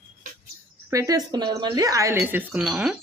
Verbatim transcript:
పెట్టేసుకున్నా కదా, మళ్ళీ ఆయిల్ వేసేసుకుందాము.